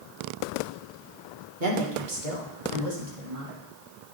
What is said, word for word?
Then they kept still and listened to their mother.